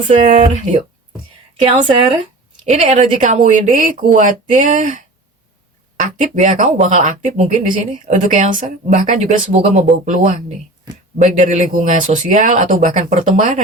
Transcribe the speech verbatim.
Cancer, yuk. Cancer, ini energi kamu ini kuatnya aktif ya, kamu bakal aktif mungkin di sini untuk Cancer. Bahkan juga semoga membawa peluang nih, baik dari lingkungan sosial atau bahkan pertemanan.